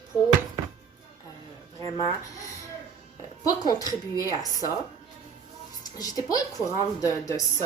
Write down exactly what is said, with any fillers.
pour euh, vraiment euh, pas contribuer à ça. J'étais pas au courant de, de ça.